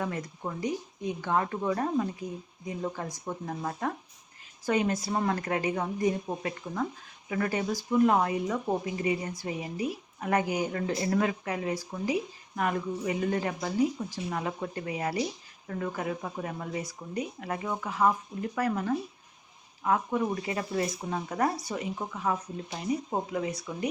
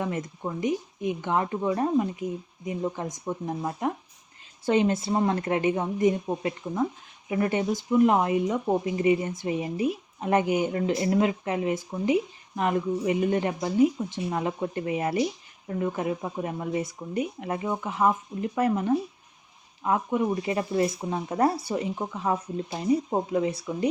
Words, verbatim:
మెదుపుకోండి. ఈ ఘాటు కూడా మనకి దీనిలో కలిసిపోతుంది అన్నమాట. సో ఈ మిశ్రమం మనకి రెడీగా ఉంది. దీన్ని పోపు పెట్టుకుందాం. రెండు టేబుల్ స్పూన్ల ఆయిల్లో పోపు ఇంగ్రీడియంట్స్ వేయండి. అలాగే రెండు ఎండుమిరపకాయలు వేసుకోండి. నాలుగు వెల్లుల్లి రెబ్బల్ని కొంచెం నలగొట్టి వేయాలి. రెండు కరివేపాకు రెమ్మలు వేసుకోండి. అలాగే ఒక హాఫ్ ఉల్లిపాయ మనం ఆకుకూర ఉడికేటప్పుడు వేసుకున్నాం కదా, సో ఇంకొక హాఫ్ ఉల్లిపాయని పోపులో వేసుకోండి.